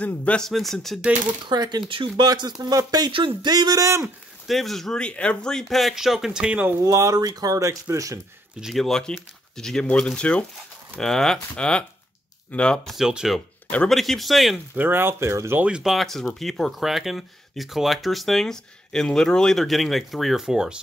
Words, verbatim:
investments, and today we're cracking two boxes from my patron David M. David says, Rudy, every pack shall contain a lottery card expedition. Did you get lucky? Did you get more than two? Ah, uh, ah, uh, nope, still two. Everybody keeps saying they're out there. There's all these boxes where people are cracking these collectors things, and literally they're getting like three or four. So